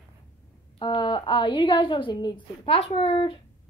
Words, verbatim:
Uh, uh, you guys don't see need to see the password.